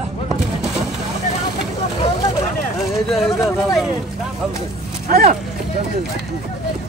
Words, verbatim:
Ayo.